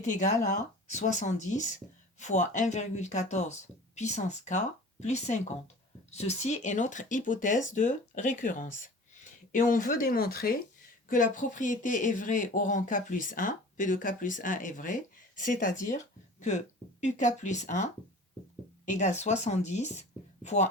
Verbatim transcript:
est égal à soixante-dix fois un virgule quatorze puissance k plus cinquante. Ceci est notre hypothèse de récurrence. Et on veut démontrer que la propriété est vraie au rang k plus un, P de k plus un est vrai, c'est-à-dire que U K plus un égale soixante-dix fois